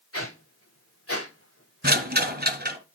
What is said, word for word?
(no speech)